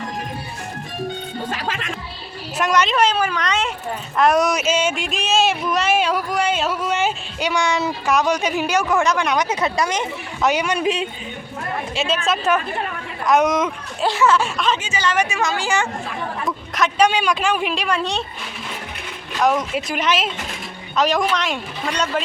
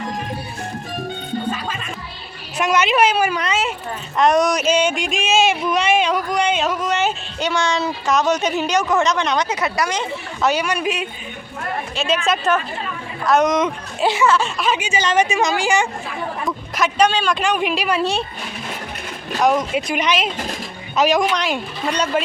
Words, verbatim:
संगवारी हो मोर माए और ए दीदी ए बुआ है अहू बुआ है अहू बुआ है ए मन का बोलते भिंडी और कोहड़ा बनावत है खट्टा में और ये मन भी ये देख सकते हो और आगे जलावत है मम्मी है खट्टा में मखना भिंडी बनी और ये चूल्हा है और यहू माए मतलब बड़ी